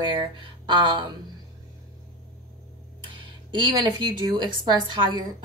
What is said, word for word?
where um even if you do express how you're